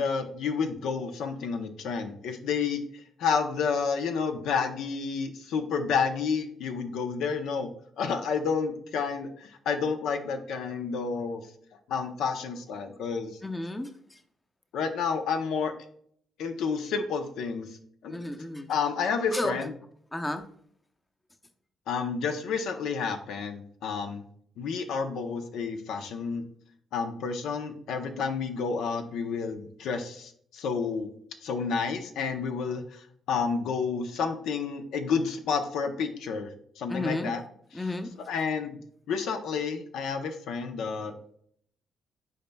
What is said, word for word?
uh, you would go something on the trend. If they have the, you know, baggy, super baggy, you would go there. No, I don't kind, I don't like that kind of um fashion style because Mm-hmm. right now I'm more into simple things. Mm-hmm. Um, I have a So, friend. uh-huh. Um, just recently happened. Um, we are both a fashion um person. Every time we go out, we will dress so so nice, and we will um go something a good spot for a picture, something like Mm-hmm. that. Mm-hmm. So, and recently, I have a friend that